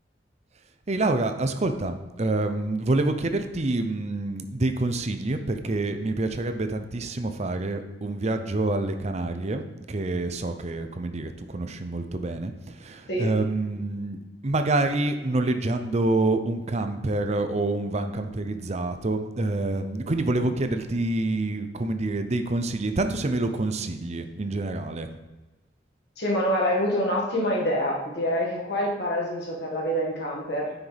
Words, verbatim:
Ehi Laura, ascolta, ehm, volevo chiederti mh, dei consigli perché mi piacerebbe tantissimo fare un viaggio alle Canarie, che so che, come dire, tu conosci molto bene. Sì. Ehm, magari noleggiando un camper o un van camperizzato. Ehm, quindi volevo chiederti, come dire, dei consigli, tanto se me lo consigli in generale. Sì, Emanuele, hai avuto un'ottima idea. Direi che qua è il paradiso per la vita in camper.